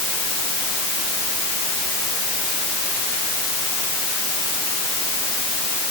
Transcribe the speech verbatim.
(no speech)